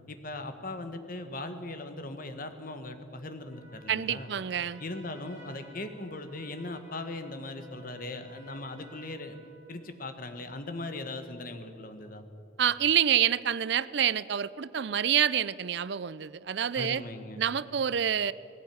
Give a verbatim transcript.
இப்ப அப்பா வந்துட்டு வாழ்வியல வந்து ரொம்ப எதார்த்தமா உங்ககிட்ட பகிர்ந்திருந்திருக்காரு இல்லைங்களா? கண்டிப்பாங்க. இருந்தாலும் அத கேட்கும் பொழுது, என்ன அப்பாவே இந்த மாரி சொல்றாரே! நம்ம அதுக்குள்ளேயே ரெ பிரிச்சு பார்க்குறாங்களே! அந்த மாரி ஏதாவது சிந்தனை உங்களுக்குள்ள வந்ததா? ஆ இல்லைங்க. எனக்கு அந்த நேரத்துல எனக்கு அவரு குடுத்த மரியாதை எனக்கு ஞாபகம் வந்தது. அதாவது அருமைங்க. நமக்கு ஒரு